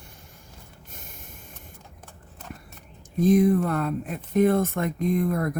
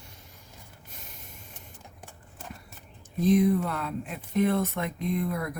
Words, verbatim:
You, um, it feels like you are